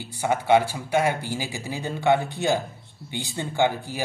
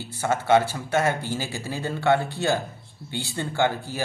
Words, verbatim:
साथ कार्यक्षमता है, बी ने कितने दिन कार्य किया, बीस दिन कार्य किया।